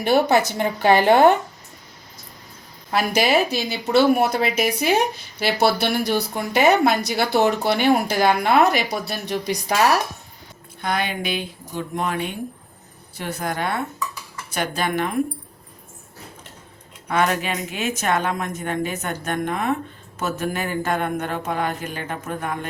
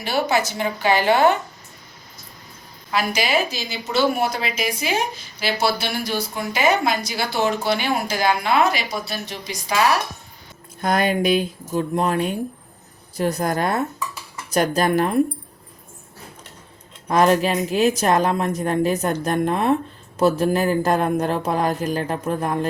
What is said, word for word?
రెండు పచ్చిమిరపకాయలు అంతే. దీన్ని ఇప్పుడు మూత పెట్టేసి రేపు పొద్దున్న చూసుకుంటే మంచిగా తోడుకొని ఉంటుంది అన్నం. రేపు పొద్దున్న చూపిస్తా. హాయ్ అండి, గుడ్ మార్నింగ్. చూసారా సద్దన్నం ఆరోగ్యానికి చాలా మంచిదండి. సద్దన్నం పొద్దున్నే తింటారు అందరూ పొలాలకు వెళ్ళేటప్పుడు. దానిలో